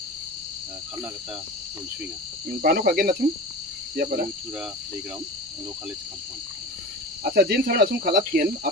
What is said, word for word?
Karnataka Sulswinga. Pano again na chung? Ya para? To the playground, no college compound. Acha jin sana sung khalat kian.